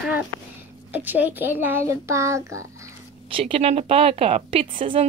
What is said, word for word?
have a chicken and a burger. Chicken and a burger. Pizzas and